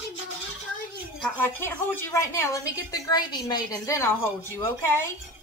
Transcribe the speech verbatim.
I, I can't hold you right now. Let me get the gravy made and then I'll hold you, okay?